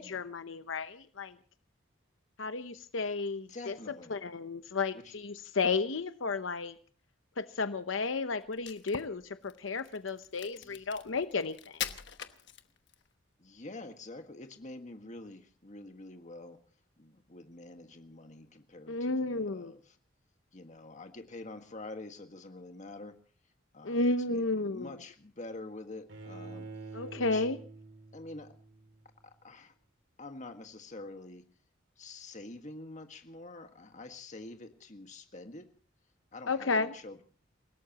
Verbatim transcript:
your money, right? Like, how do you stay Definitely. disciplined? Like, do you save or like put some away? Like, what do you do to prepare for those days where you don't make anything? Yeah, exactly. It's made me really, really, really well with managing money comparatively Mm, of, you know, I get paid on Friday, so it doesn't really matter. Um, it's made me mm, much better with it. Um, it's, okay. I mean, I, I'm not necessarily saving much more. I I save it to spend it. I don't have any Okay. children.